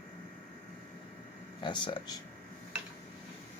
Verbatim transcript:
as such.